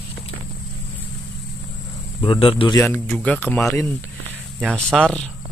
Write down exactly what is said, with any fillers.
Brother Durian juga kemarin nyasar